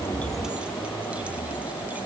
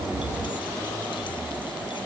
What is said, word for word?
(no speech)